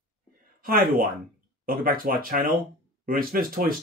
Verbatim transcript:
Hi everyone, welcome back to our channel. We're in Smith's Toy Store.